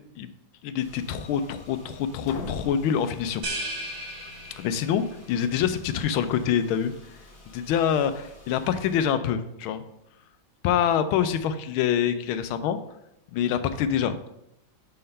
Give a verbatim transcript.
il, il était trop, trop, trop, trop, trop nul en finition. Mais sinon, il faisait déjà ces petits trucs sur le côté, t'as vu? Il était déjà, il impactait déjà un peu, tu vois. Pas, pas aussi fort qu'il est, qu'il est récemment, mais il impactait déjà.